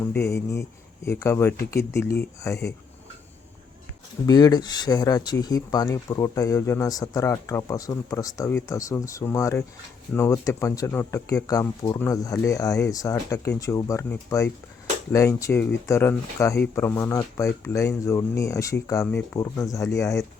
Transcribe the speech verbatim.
मुंडे यांनी एका बैठकीत दिली आहे. बीड शहराची ही पाणी पुरवठा योजना सतरा अठरा पासून प्रस्तावित असून सुमारे नव्वद ते पंच्याण्णव टक्के काम पूर्ण झाले आहे. सहा टक्क्यांची उभारणी, पाईप लाईनचे वितरण, काही प्रमाणात पाईपलाईन जोडणी अशी कामे पूर्ण झाली आहेत.